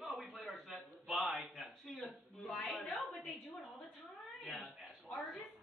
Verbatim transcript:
Oh, we played our set. Bye. Yeah. See ya. Right? No, but they do it all the time. Yeah. Artists